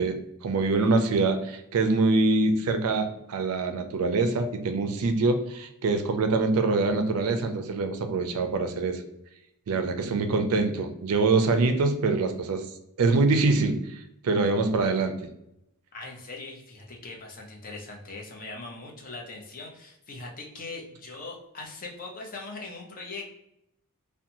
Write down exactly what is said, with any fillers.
como vivo en una ciudad que es muy cerca a la naturaleza y tengo un sitio que es completamente rodeado de naturaleza, entonces lo hemos aprovechado para hacer eso. Y la verdad que estoy muy contento. Llevo dos añitos, pero las cosas es muy difícil, pero ahí vamos para adelante. Ah, en serio, y fíjate que es bastante interesante eso, me llama mucho la atención. Fíjate que yo hace poco estamos en un proyecto